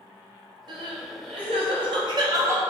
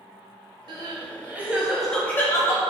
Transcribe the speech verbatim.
(no speech)